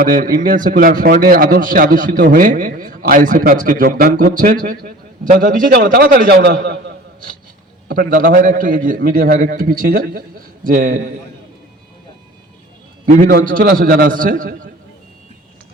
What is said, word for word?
আমাদের Indian secular ফ্রন্টের আদর্শে আদর্শিত হয়ে আইএসএফ আজকে যোগদান করছেন। যারা নিচে যাও না, তাড়াতাড়ি যাও না, আপনার দাদা ভাইরা একটু এগিয়ে, মিডিয়া ভাইরা একটু পিছিয়ে যান, যে বিভিন্ন অঞ্চল আসে যারা আসছে।